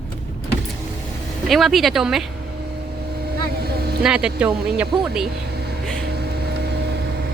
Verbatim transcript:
เอ็งว่าพี่จะจมไหมน่าจะจมน่าจะจมเอ็งอย่าพูดดิ